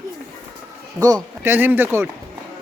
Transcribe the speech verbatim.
Go, tell him the code.